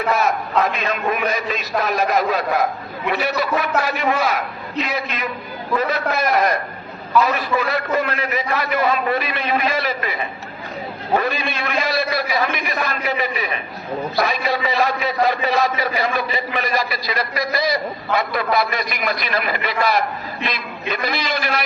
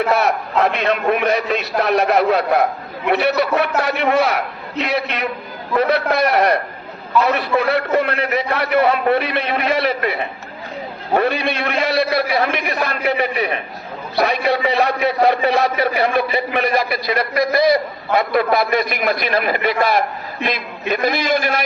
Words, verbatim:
अभी हम घूम रहे थे, स्टॉल लगा हुआ था। मुझे तो खूब ताजुब हुआ कि एक प्रोडक्ट आया है और उस प्रोडक्ट को मैंने देखा जो हम बोरी में यूरिया लेते हैं, बोरी में यूरिया लेकर के हम भी किसान के बेटे हैं, साइकिल पे लाद के घर पे लाद करके हम लोग खेत में ले जाके छिड़कते थे। अब तो टॉप ड्रेसिंग मशीन हमने देखा कि इतनी योजना